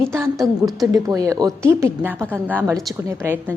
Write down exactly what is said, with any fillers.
జీవితాంతం గుర్తుండిపోయే ఓ తీపి జ్ఞాపకంగా మలుచుకునే ప్రయత్నం